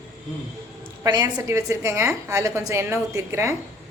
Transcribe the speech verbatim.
பணியார சட்டி வச்சுருக்கேங்க. அதில் கொஞ்சம் எண்ணெய் ஊற்றிருக்கிறேன்.